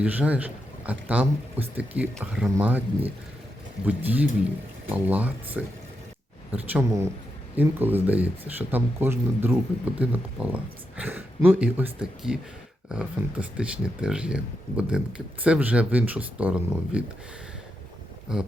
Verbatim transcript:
Приїжджаєш, а там ось такі громадні будівлі, палаци. Причому інколи здається, що там кожен другий будинок палац. Ну і ось такі е, фантастичні теж є будинки. Це вже в іншу сторону від е,